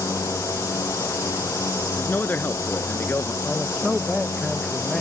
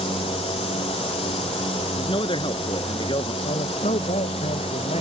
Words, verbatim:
There's no other help for it. And they go, oh, it's so bad, man.